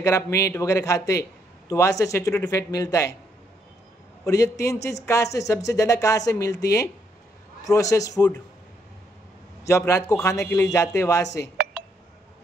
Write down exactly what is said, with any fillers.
अगर आप मीट वगैरह खाते तो वहाँ से सैचुरेटेड फैट मिलता है। और ये तीन चीज़ कहाँ से सबसे ज़्यादा कहाँ से मिलती है? प्रोसेस फूड, जो आप रात को खाने के लिए जाते हैं वहाँ से।